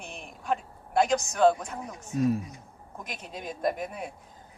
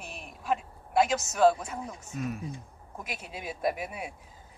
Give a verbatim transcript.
이 화를 낙엽수하고 상록수 음. 그게 개념이었다면은